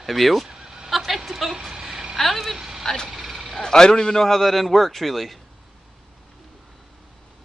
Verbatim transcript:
Have you? I don't. I don't even. I, uh, I don't even know how that end worked, really.